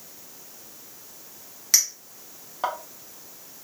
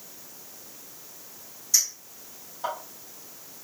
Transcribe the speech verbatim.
(no speech)